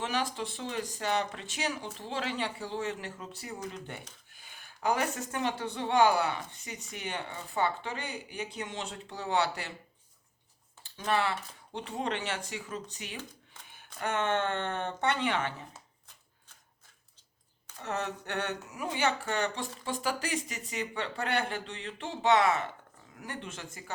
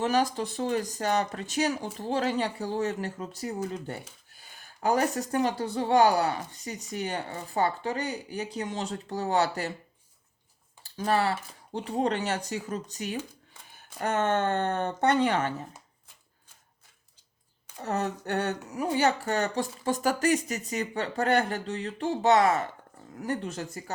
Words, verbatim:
Вона стосується причин утворення кілоїдних рубців у людей. Але систематизувала всі ці фактори, які можуть впливати на утворення цих рубців, пані Аня. Ну, як по, по статистиці перегляду Ютуба, не дуже цікаво.